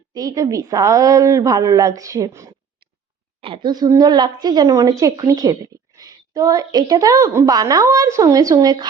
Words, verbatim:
এই তো বিশাল ভালো লাগছে, এত সুন্দর লাগছে যেন মনে হচ্ছে এক্ষুনি খেয়ে ফেলি। তো এটা তো বানাও আর সঙ্গে সঙ্গে